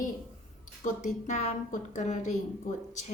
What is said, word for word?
กดติดตามกดกระดิ่งกดแช